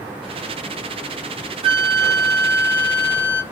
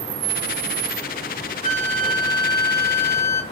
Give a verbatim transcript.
(no speech)